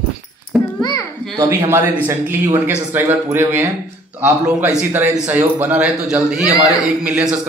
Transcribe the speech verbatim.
तो अभी हमारे रिसेंटली ही वन के सब्सक्राइबर पूरे हुए हैं, तो आप लोगों का इसी तरह यदि सहयोग बना रहे तो जल्द ही हमारे एक मिलियन सब्सक्राइबर